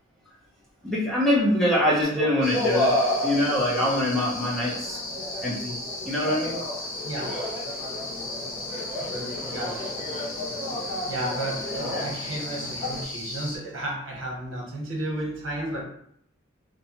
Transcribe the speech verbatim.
Bec I maybe because I just didn't wanna do it, you know, like, I wanted my my nights empty, you know what I mean?